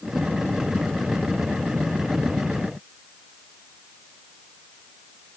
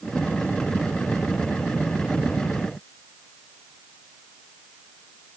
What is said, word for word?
(no speech)